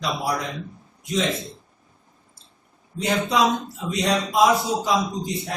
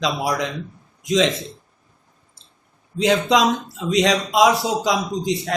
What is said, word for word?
the modern U S A. We have come, we have also come to this